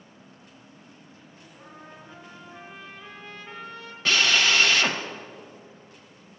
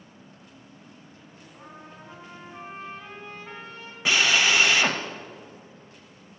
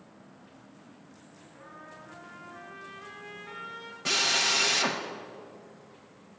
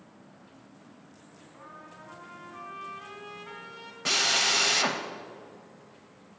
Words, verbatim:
(no speech)